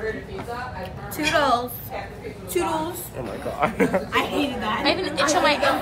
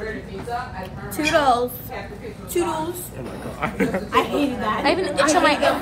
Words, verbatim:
Toodles. Toodles. Oh my god. I hated that. I even itch on my